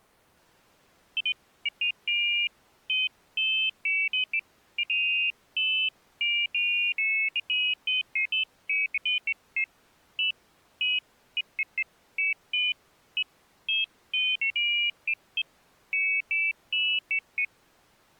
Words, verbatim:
(no speech)